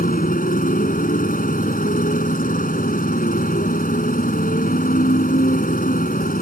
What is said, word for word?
(no speech)